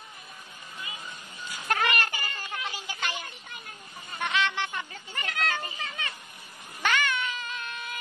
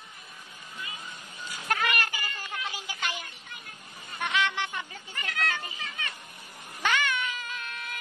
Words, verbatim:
Sabuhay natin kasi nasa palengke tayo. Baka masablot yung cellphone natin.